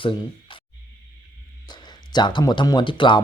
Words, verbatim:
ซึ้งจากทั้งหมดทั้งมวลที่กล่าว